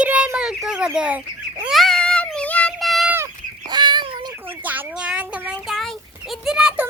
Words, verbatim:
드라이버를 끄거든. 으아, 미안해. 아, 우리 거기 아니야. 도망쳐. 얘들아, 도망쳐.